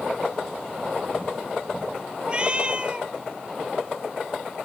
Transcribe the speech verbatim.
(no speech)